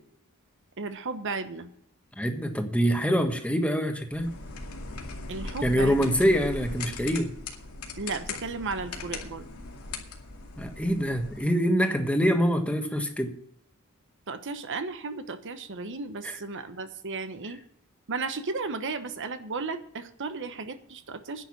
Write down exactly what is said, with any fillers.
الحب عيبنا. عيدنا؟ طب دي حلوه مش كئيبه قوي شكلها. الحب يعني عيبنا. رومانسيه يعني لكن مش كئيبه. لا، بتتكلم على الفراق برضه. ايه ده؟ ايه إيه النكد ده؟ ليه يا ماما بتعملي في نفسك كده؟ تقطيع ش... انا احب تقطيع الشرايين، بس ما... بس يعني ايه. ما انا عشان كده لما جايه بسالك بقول لك اختار لي حاجات مش تقطيع